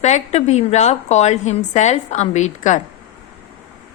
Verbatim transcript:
In fact, Bhimrao called himself Ambedkar.